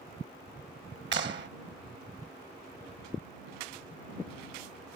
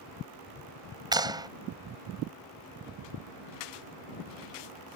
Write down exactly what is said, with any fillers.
(no speech)